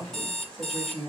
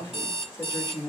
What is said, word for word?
Situation